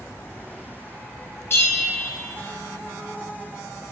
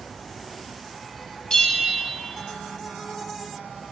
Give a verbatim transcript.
(no speech)